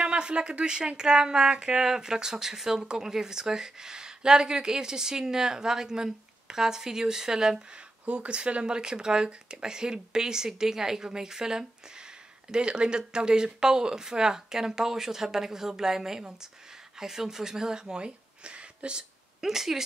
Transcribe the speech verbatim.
Ik ga maar even lekker douchen en klaarmaken. Voordat ik straks ga filmen, kom ik nog even terug. Laat ik jullie ook eventjes zien uh, waar ik mijn praatvideo's film. Hoe ik het film, wat ik gebruik. Ik heb echt hele basic dingen eigenlijk waarmee ik film. Deze, alleen dat ik nou deze power, of, ja, Canon PowerShot heb, ben ik wel heel blij mee. Want hij filmt volgens mij heel erg mooi. Dus ik zie jullie